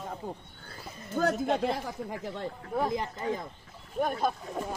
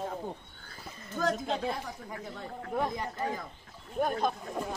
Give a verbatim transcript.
Dua tiga kira kau pun saja baik. Lihat ayo.